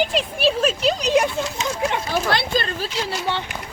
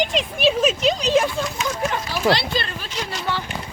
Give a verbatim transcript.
Сніг летів і я вся мокра. А в мене черевиків нема.